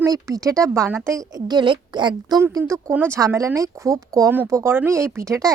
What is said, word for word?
এই পিঠেটা বানাতে গেলে একদম কিন্তু কোনো ঝামেলা নেই, খুব কম উপকরণেই এই পিঠেটা